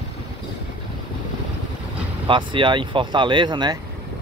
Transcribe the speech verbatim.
passear em Fortaleza, né?